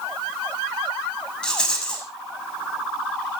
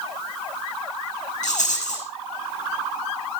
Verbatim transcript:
(no speech)